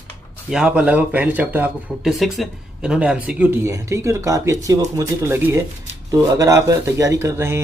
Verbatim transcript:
यहाँ पर लगभग पहले चैप्टर आपको छियालीस इन्होंने एमसीक्यू दिए हैं। ठीक है, तो काफी अच्छी बुक मुझे तो लगी है। तो अगर आप तैयारी कर रहे हैं